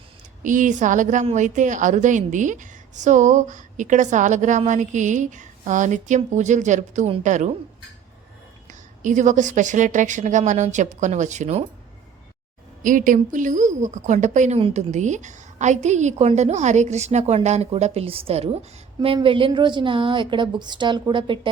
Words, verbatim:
ఈ సాలగ్రామం అయితే అరుదైంది. సో ఇక్కడ సాలగ్రామానికి నిత్యం పూజలు జరుపుతూ ఉంటారు. ఇది ఒక స్పెషల్ అట్రాక్షన్గా మనం చెప్పుకొనవచ్చును. ఈ టెంపుల్ ఒక కొండపైన ఉంటుంది. అయితే ఈ కొండను హరే కృష్ణ కొండ అని కూడా పిలుస్తారు. మేము వెళ్ళిన రోజున ఇక్కడ బుక్ స్టాల్ కూడా పెట్టారు.